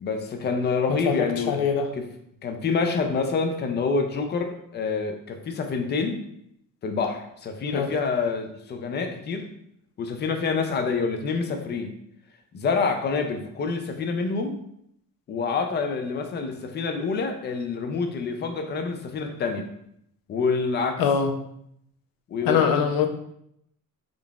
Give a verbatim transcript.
بس كان ما رهيب اتفرجتش يعني. عليه ده. كيف كان في مشهد مثلا، كان هو الجوكر آه، كان في سفينتين في البحر، سفينة حلو. فيها سجناء كتير وسفينة فيها ناس عادية، والاتنين مسافرين. زرع قنابل في كل سفينة منهم، وعطى اللي مثلا للسفينة الأولى الريموت اللي يفجر قنابل السفينة التانية، والعكس. اه، انا ويقول انا